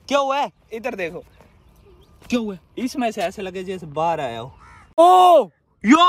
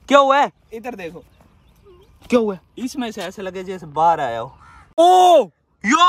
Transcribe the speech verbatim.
क्या हुआ है? इधर देखो क्या हुआ है? इसमें से ऐसे लगे जैसे बाहर आया हो। ओ यो